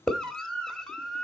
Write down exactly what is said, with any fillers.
(no speech)